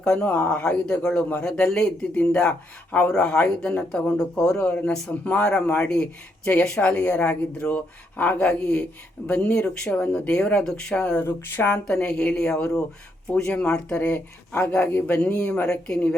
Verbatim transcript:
ಕನು ಆ ಆಯುಧಗಳು ಮರದಲ್ಲೇ ಇದ್ದಿದ್ದರಿಂದ ಅವರು ಆಯುಧನ ತಗೊಂಡು ಕೌರವರನ್ನು ಸಂಹಾರ ಮಾಡಿ ಜಯಶಾಲಿಯರಾಗಿದ್ದರು. ಹಾಗಾಗಿ ಬನ್ನಿ ವೃಕ್ಷವನ್ನು ದೇವರ ವೃಕ್ಷ ವೃಕ್ಷ ಅಂತಲೇ ಹೇಳಿ ಅವರು ಪೂಜೆ ಮಾಡ್ತಾರೆ. ಹಾಗಾಗಿ ಬನ್ನಿ ಮರಕ್ಕೆ ನೀವು